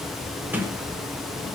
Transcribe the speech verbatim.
(no speech)